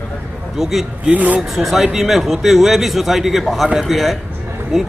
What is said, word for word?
जो कि जिन लोग सोसाइटी में होते हुए भी सोसाइटी के बाहर रहते हैं